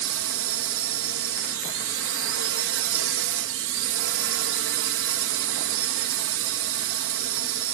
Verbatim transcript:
(no speech)